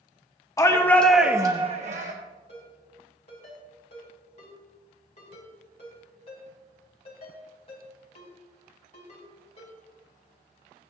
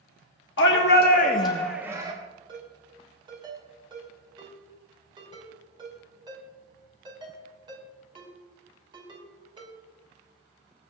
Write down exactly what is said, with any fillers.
Are you ready?